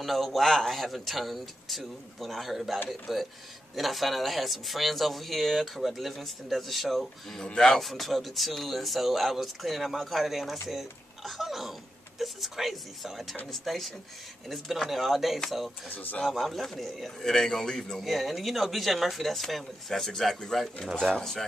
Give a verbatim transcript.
I don't know why I haven't turned to when I heard about it, but then I found out I had some friends over here. Coretta Livingston does a show no doubt. from twelve to two, and so I was cleaning out my car today, and I said, hold on, this is crazy. So I turned the station, and it's been on there all day, so um, I'm loving it. Yeah, it ain't going to leave no more. Yeah, and you know, B J Murphy, that's family. That's exactly right. No doubt. That's right.